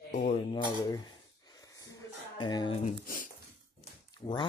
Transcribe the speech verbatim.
or another. And right